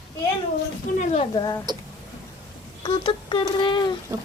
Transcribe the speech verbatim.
ಏನು ಹೊರ್ಸ್ಕೊಳಲ್ಲ ಅದ ಕೂತಕ್ಕರ್ರೆ